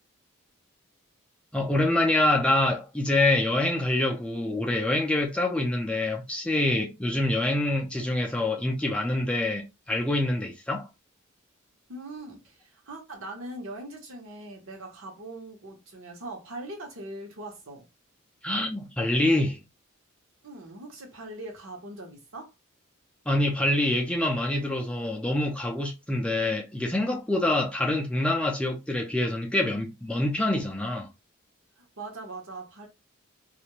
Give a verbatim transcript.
어, 오랜만이야. 나 이제 여행 가려고 올해 여행 계획 짜고 있는데 혹시 요즘 여행지 중에서 인기 많은데 알고 있는 데 있어? 음, 아, 나는 여행지 중에 내가 가본 곳 중에서 발리가 제일 좋았어. 발리? 음, 혹시 발리에 가본 적 있어? 아니, 발리 얘기만 많이 들어서 너무 가고 싶은데 이게 생각보다 다른 동남아 지역들에 비해서는 꽤 먼, 먼 편이잖아. 맞아, 맞아.